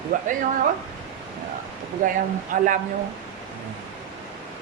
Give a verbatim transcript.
Buka tanya apa? Pegang yang alamnya.